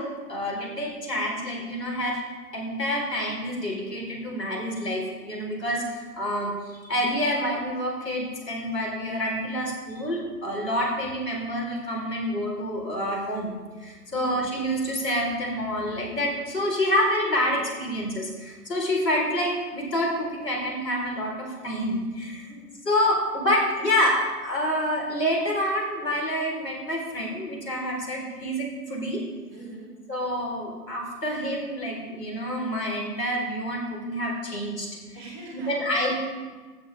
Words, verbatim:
uh, get a chance, like you know, her entire time is dedicated to marriage life, you know, because um, earlier while we were kids and while we are until our school, a lot many members will come and go to our home. So she used to serve them all like that. So she had very bad experiences. So she felt like without cooking I can have a lot of time. So, but yeah, uh, later on, while I met my friend, which I have said he's a foodie. So after him, like you know, my entire view on cooking have changed. Even I